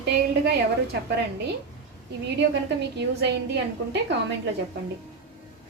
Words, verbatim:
డీటెయిల్డ్గా ఎవరు చెప్పరండి. ఈ వీడియో కనుక మీకు యూజ్ అయింది అనుకుంటే కామెంట్లో చెప్పండి.